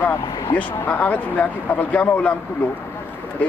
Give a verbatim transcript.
יש הארץ מלאה, אבל גם העולם כולו.